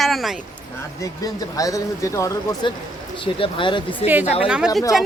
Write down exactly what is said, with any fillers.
তারা নাই। আর দেখবেন যে ভাইয়াদের যেটা অর্ডার করছেন সেটা ভাইয়ারা দিছে কিনা আমাদের